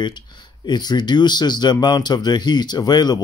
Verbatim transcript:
it reduces the amount of the heat available